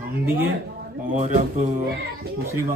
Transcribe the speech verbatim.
हम दिए और अब दूसरी